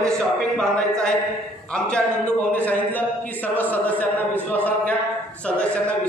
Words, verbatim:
Shopping बांधायचं आहे. आमच्या नंदू भाऊने सांगितलं की सर्व सदस्यांना विश्वासात घ्या, सदस्यांना